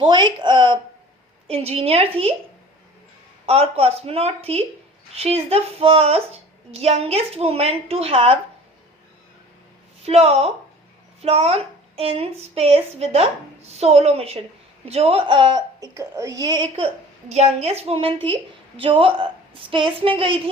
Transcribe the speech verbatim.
वो एक इंजीनियर थी और कॉस्मोनॉट थी. She is the first youngest women to have flow flown in space with a solo mission. जो uh, एक ये एक यंगेस्ट वुमेन थी जो स्पेस में गई थी